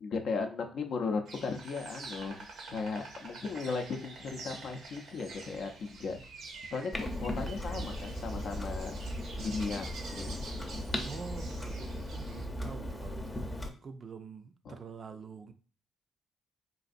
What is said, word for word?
G T A enam nih menurutku kan dia anu kayak mungkin ngelanjutin cerita Vice City ya G T A tiga. Soalnya kotanya sama kan, sama-sama dunia. Oh, aku belum terlalu